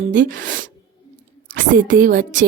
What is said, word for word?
ఉంది. స్థితి వచ్చే